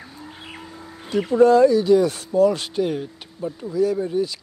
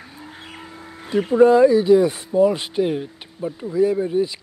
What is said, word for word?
Tripura is a small state, but we have a rich